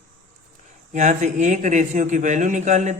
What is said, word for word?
यहाँ से एक रेशियो की वैल्यू निकाल लेते हैं।